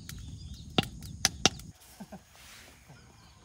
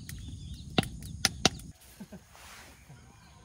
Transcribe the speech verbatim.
(no speech)